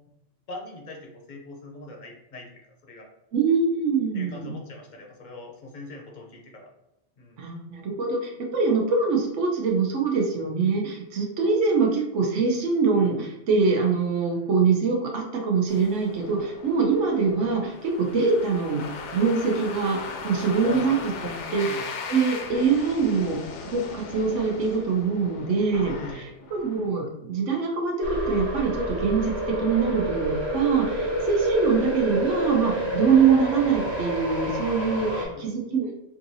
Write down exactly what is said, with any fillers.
万人に対してこう成功するものではないないというか、それが。うっていう感じをーん。持っちゃいましたね。やっぱそれを、その先生のことを聞いてから。うん。ああ、なるほど。やっぱりあの、プロのスポーツでもそうですよね。ずっと以前は結構精神論ってあの、こう根強くあったかもしれないけど、もう今では結構データの分析がもう主流になってきちゃって、で、エーアイ もすごく活用されていると思うので、やっぱりもう時代が変わってくるとやっぱりちょっと現実的になるというか、精神論だけでは、まあ、どうにもならないっていう、そういう気づき